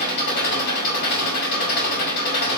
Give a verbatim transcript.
(no speech)